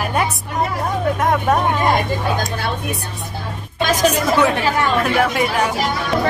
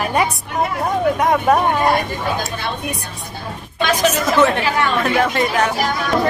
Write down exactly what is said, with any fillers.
Next, taba is sour. Ang dami lang.